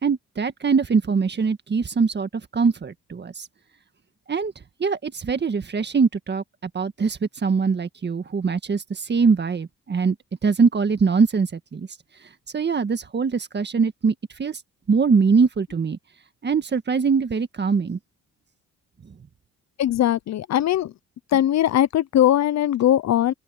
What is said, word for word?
And that kind of information, it gives some sort of comfort to us. And yeah, it's very refreshing to talk about this with someone like you who matches the same vibe and it doesn't call it nonsense at least. So yeah, this whole discussion, it me- it feels more meaningful to me and surprisingly very calming. Exactly. I mean, Tanvir, I could go on and go on